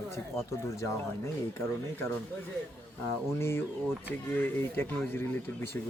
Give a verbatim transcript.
অত দূর যাওয়া হয় নাই এই কারণেই, কারণ উনি হচ্ছে গিয়ে এই টেকনোলজি রিলেটেড বিষয়গুলো